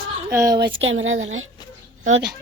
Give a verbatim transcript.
Vice camera झाला आहे बघा.